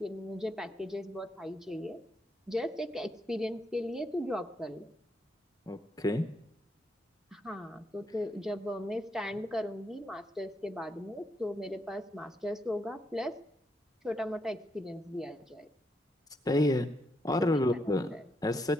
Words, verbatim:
कि मुझे पैकेजेस बहुत हाई चाहिए, जस्ट एक एक्सपीरियंस के लिए तू जॉब कर ले। ओके। हाँ, तो, तो जब मैं स्टैंड करूंगी मास्टर्स के बाद में, तो मेरे पास मास्टर्स होगा प्लस छोटा मोटा एक्सपीरियंस भी आ जाएगा। सही है। और तो वही करना है। ऐसा